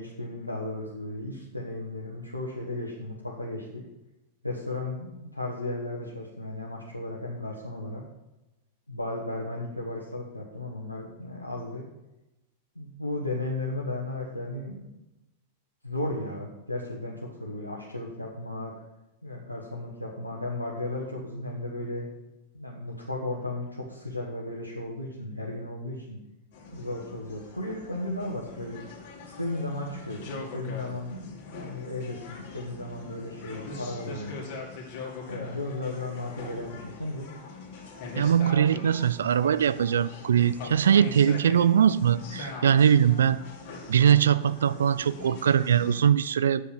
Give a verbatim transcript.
Geçtiğimiz, daha doğrusu iş deneyimlerimi çoğu şeyde geçtim, mutfakta geçti. Restoran tarzı yerlerde çalıştım, yani hem aşçı olarak hem garson olarak. Bazı barmenlik ve baristalık da yaptım ama onlar yani azdı. Bu deneyimlerime dayanarak yani zor ya, gerçekten çok zor böyle aşçılık yapmak, e, garsonluk yapmak. Hem vardiyaları çok uzun hem de böyle yani mutfak ortamı çok sıcak ve böyle şey olduğu için, gergin olduğu için zor çok zor. Buraya önceden başlıyor. İstediğin zaman çıkıyor. Joe İstediğin zaman evde, istediğin zaman böyle şey oluyor. This, this goes out to Joe Vuka. Ya ama kuryelik nasıl, mesela arabayla yapacağım kuryelik. Ya sence tehlikeli olmaz mı? Ya ne bileyim, ben birine çarpmaktan falan çok korkarım yani, uzun bir süre